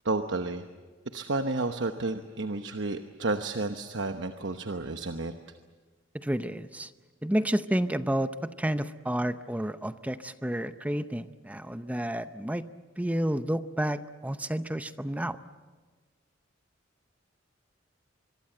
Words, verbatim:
Totally. It's funny how certain imagery transcends time and culture, isn't it? It really is. It makes you think about what kind of art or objects we're creating now that might be look back on centuries from now.